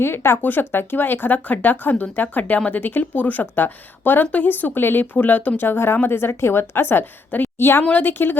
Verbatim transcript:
टाकू शकता किंवा एखादा खड्डा खांदून त्या खड्ड्यामध्ये देखील पुरू शकता। परंतु ही सुकलेली फुलं तुमच्या घरामध्ये जर ठेवत असाल तर यामुळे देखील